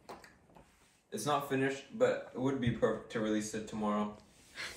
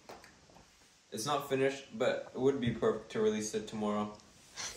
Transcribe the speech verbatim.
It's not finished, but it would be perfect to release it tomorrow.